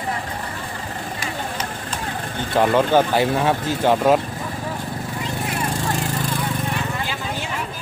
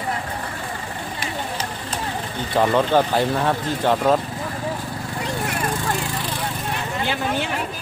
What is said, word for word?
ที่จอดรถก็เต็มนะครับที่จอดรถ